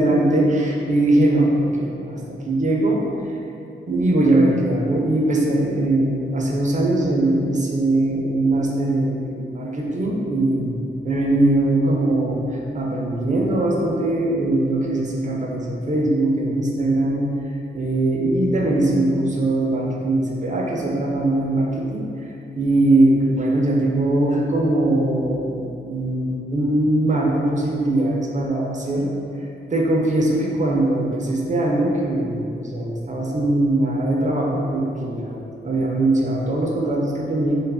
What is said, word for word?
Y dije, no, hasta aquí llego y voy a ver qué hago. Y empecé, eh, hace dos años eh, hice un máster en marketing y he venido como aprendiendo bastante eh, lo que es hacer campañas en Facebook, en Instagram. Eh, y también hice un curso de marketing C P A, que es otra rama del marketing. Y bueno, ya tengo como un, un mar de posibilidades para hacerlo. Te confieso que cuando empecé este año, que o sea, estaba sin nada de trabajo, porque ya había renunciado a todos los contratos que tenía,